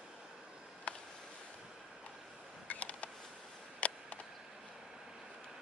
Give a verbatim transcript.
(no speech)